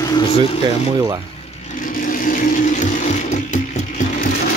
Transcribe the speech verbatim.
Жидкое мыло.